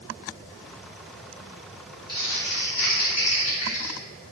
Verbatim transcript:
(no speech)